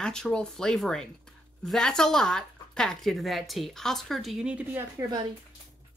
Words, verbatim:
natural flavoring. That's a lot packed into that tea. Oscar, do you need to be up here, buddy?